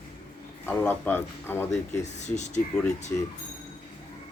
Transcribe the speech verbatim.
আল্লাহ পাক আমাদেরকে সৃষ্টি করেছে